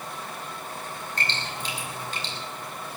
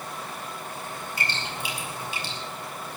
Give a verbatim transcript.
(no speech)